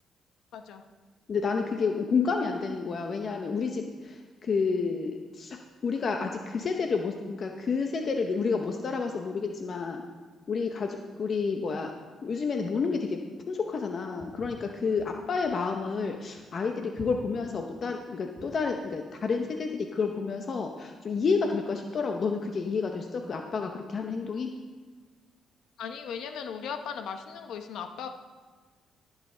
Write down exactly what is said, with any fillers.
맞아. 근데 나는 그게 공감이 안 되는 거야. 왜냐하면 우리 집 그 우리가 아직 그 세대를 못 그러니까 그 세대를 우리가 못 살아봐서 모르겠지만 우리 가족 우리 뭐야 요즘에는 노는 게 되게 풍족하잖아. 그러니까 그 아빠의 마음을 아이들이 그걸 보면서 또 다른 그러니까 또 다른 그러니까 다른 세대들이 그걸 보면서 좀 이해가 될까 싶더라고. 너는 그게 이해가 됐어? 그 아빠가 그렇게 하는 행동이? 아니, 왜냐면 우리 아빠는 맛있는 거 있으면 아빠